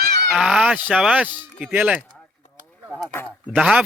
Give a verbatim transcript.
आ शाबाश. किती आलाय? दहा.